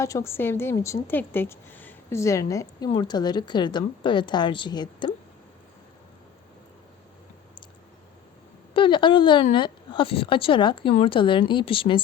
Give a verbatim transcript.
Daha çok sevdiğim için tek tek üzerine yumurtaları kırdım. Böyle tercih ettim. Böyle aralarını hafif açarak yumurtaların iyi pişmesi